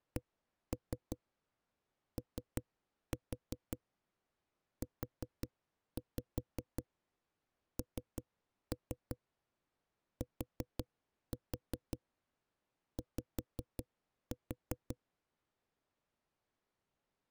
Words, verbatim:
(no speech)